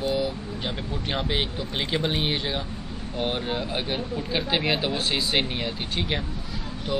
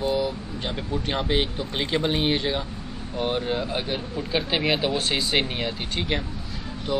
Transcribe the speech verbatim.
वो जहाँ पे पुट यहाँ पे एक तो क्लिकेबल नहीं है ये जगह, और अगर पुट करते भी हैं तो वो सही से नहीं आती। ठीक है, तो